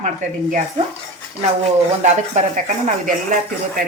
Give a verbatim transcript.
ಮಾಡ್ತಾಯಿದ್ದೀನಿ ಗ್ಯಾಸು. ನಾವು ಒಂದು ಅದಕ್ಕೆ ಬರೋ ತಕ್ಕನ ನಾವು ಇದೆಲ್ಲ ತಿರುತ್ತಾ